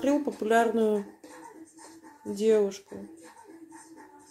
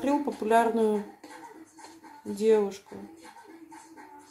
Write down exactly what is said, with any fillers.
открыл популярную девушку.